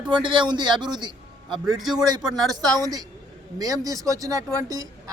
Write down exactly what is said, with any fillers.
అటువంటిదే ఉంది అభివృద్ధి. ఆ బ్రిడ్జి కూడా ఇప్పుడు నడుస్తూ ఉంది. మేము తీసుకొచ్చినటువంటి